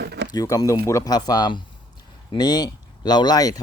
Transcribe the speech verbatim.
อยู่กับหนุ่มบุรพาฟาร์มนี้เราไล่